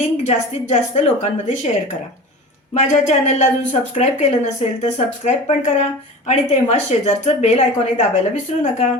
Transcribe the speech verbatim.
Link जास्तीत जास्त लोकांमध्ये शेअर करा. माझ्या चॅनलला अजून सबस्क्राईब केलं नसेल तर सबस्क्राईब पण करा आणि तेव्हा शेजारचं बेल आयकॉनही दाबायला विसरू नका.